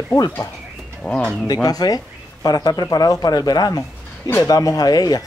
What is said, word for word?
pulpa oh, de bueno. café para estar preparados para el verano y les damos a ellas.